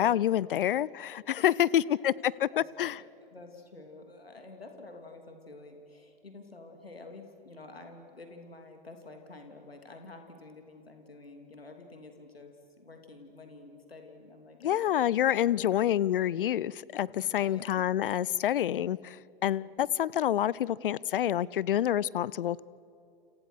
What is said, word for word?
"Wow, you went there?" You know? That's true, uh, and that's what I remind myself too, like, even so, "Hey, at least, you know, I'm living my best life kind of, like, I'm happy doing the things I'm doing, you know, everything isn't just working, money, studying." I'm like, "Hey, Yeah, you're I'm living." enjoying your youth at the same Yeah. time as studying, and that's something a lot of people can't say, like, you're doing the responsible